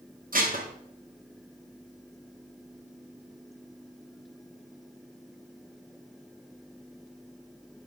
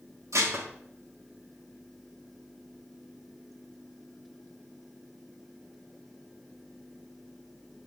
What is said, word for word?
(no speech)